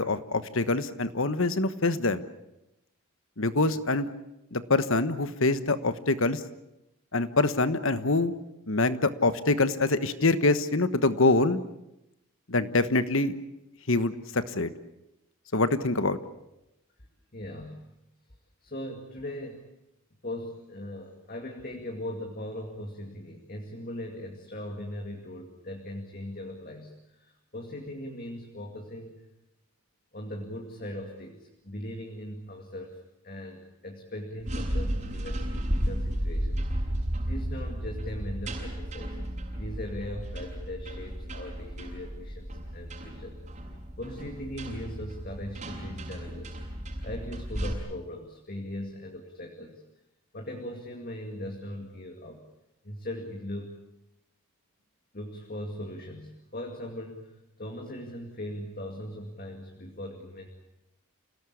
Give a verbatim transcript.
the ob- obstacles and always you know face them, because and the person who face the obstacles and person and who make the obstacles as a staircase you know to the goal, then definitely he would succeed. So what do you think about? Yeah. So today, pos- uh, I will take about the power of positive thinking, a simple yet extraordinary tool that can change our lives. Positive thinking means focusing on the good side of things, believing in ourselves, and expecting success even in difficult situations. It is not just a mental exercise, it is a way of life that shapes our behavior, visions, and future. Positive thinking gives us courage to face challenges. Life is full of problems, failures, and obstacles. But a positive mind does not give up. Instead, it look, looks for solutions. For example, Thomas Edison failed thousands of times before inventing